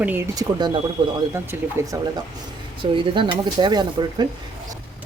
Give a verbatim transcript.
பண்ணி இடித்து கொண்டு வந்தால் கூட போதும். அதுதான் சில்லி ஃப்ளேக்ஸ், அவ்வளோதான். ஸோ இதுதான் நமக்கு தேவையான பொருட்கள்.